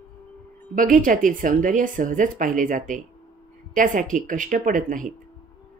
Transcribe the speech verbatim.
बगीच्यातील सौंदर्य सहजच पाहिले जाते. त्यासाठी कष्ट पडत नाहीत.